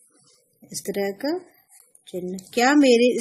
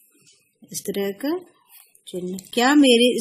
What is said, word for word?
इस तरह का चिन्ह। क्या मेरे